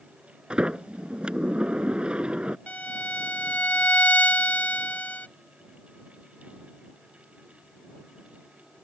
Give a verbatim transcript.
(no speech)